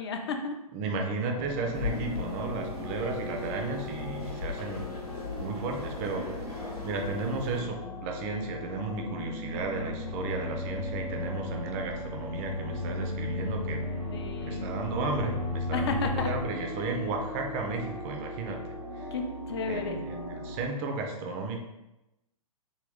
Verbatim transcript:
Imagínate, se hacen equipo, ¿no? Las culebras y las arañas y se hacen muy fuertes, pero mira, tenemos eso, la ciencia, tenemos mi curiosidad de la historia de la ciencia y tenemos también la gastronomía que me estás describiendo que me está dando hambre, me está dando hambre y estoy en Oaxaca, México, imagínate. Qué chévere. En, en el centro gastronómico